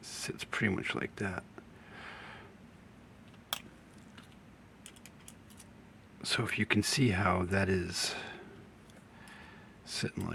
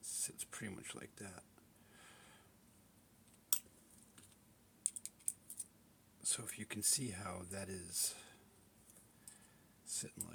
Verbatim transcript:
sits pretty much like that. So if you can see how that is sitting like